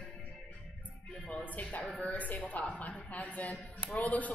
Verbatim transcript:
Beautiful. Let's take that reverse tabletop. Plant hands in. Roll those shoulders.